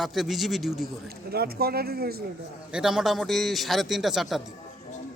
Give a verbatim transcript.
রাত্রে BGB duty করে। রাত কটা দিকে হয়েছিল এটা? এটা মোটামুটি সাড়ে তিনটা চারটার দিক।